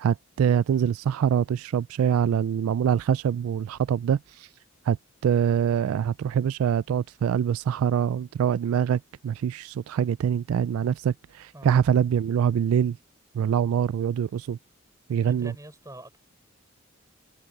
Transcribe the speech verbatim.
هت... هتنزل الصحراء تشرب شاي على المعمول على الخشب والحطب ده. هت... هتروح يا باشا تقعد في قلب الصحراء وتروق دماغك، مفيش صوت حاجة تاني، انت قاعد مع نفسك. في اه. حفلات بيعملوها بالليل، يولعوا نار ويقعدوا يرقصوا ويغنوا. وتاني يا اسطى،